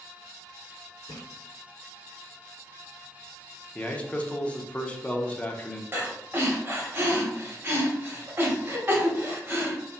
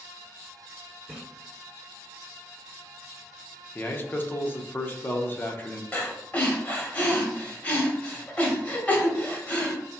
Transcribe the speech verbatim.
The ice crystals that first fell this afternoon.